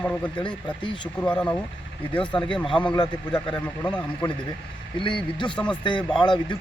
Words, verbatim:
ಮಾಡಬೇಕಂತೇಳಿ ಪ್ರತಿ ಶುಕ್ರವಾರ ನಾವು ಈ ದೇವಸ್ಥಾನಕ್ಕೆ ಮಹಾಮಂಗಳಾರತಿ ಪೂಜಾ ಕಾರ್ಯಕ್ರಮಗಳನ್ನು ಹಮ್ಮಿಕೊಂಡಿದ್ದೀವಿ. ಇಲ್ಲಿ ವಿದ್ಯುತ್ ಸಮಸ್ಯೆ ಭಾಳ ವಿದ್ಯುತ್